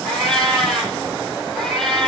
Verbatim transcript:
(no speech)